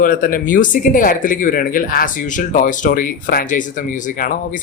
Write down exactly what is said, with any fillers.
അതുപോലെ തന്നെ മ്യൂസിക്കിൻ്റെ കാര്യത്തിലേക്ക് വരികയാണെങ്കിൽ ആസ് യൂഷ്വൽ ടോയ് സ്റ്റോറി ഫ്രാഞ്ചൈസിത്തെ മ്യൂസിക്കാണ്.